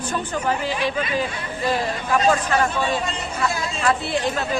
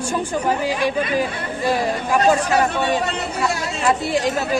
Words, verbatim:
নৃশংসভাবে এইভাবে কাপড় ছাড়া করে হাতি এইভাবে